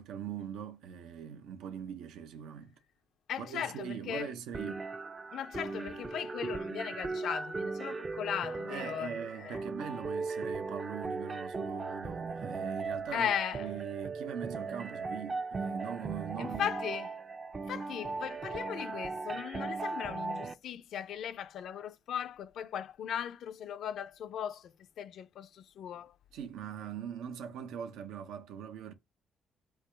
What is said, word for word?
al mondo, e un po' di invidia c'è sicuramente. Eh vorrei certo, essere io, vorrei perché... essere io. Ma certo, perché poi quello non viene calciato, viene solo coccolato. Eh, eh, perché è bello essere palloni, però sono donne. Eh, in realtà eh... eh, chi va in mezzo al campo sono io. Eh, non, non... Infatti, infatti, parliamo di questo. Non, non le sembra un'ingiustizia che lei faccia il lavoro sporco e poi qualcun altro se lo goda al suo posto e festeggia il posto suo? Sì, ma non sa quante volte l'abbiamo fatto proprio